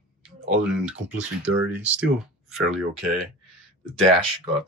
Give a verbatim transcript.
other than completely dirty, still fairly okay. The dash got